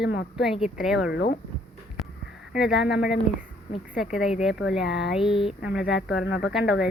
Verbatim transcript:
ഇത് മൊത്തം എനിക്ക് ഇത്രയേ ഉള്ളൂ. ഇതാ നമ്മുടെ മിക്സ് മിക്സൊക്കെ ഇതാ ഇതേപോലെ ആയി. നമ്മളിതാ തുറന്നപ്പോൾ കണ്ടോ